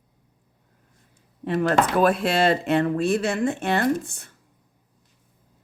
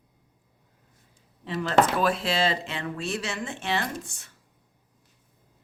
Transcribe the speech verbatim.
And let's go ahead and weave in the ends.